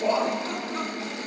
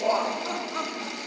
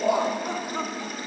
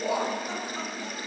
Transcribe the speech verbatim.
(no speech)